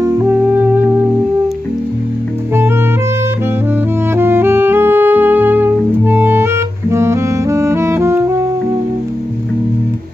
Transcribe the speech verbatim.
(no speech)